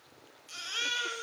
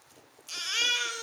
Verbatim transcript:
(no speech)